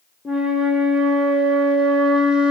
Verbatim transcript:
(no speech)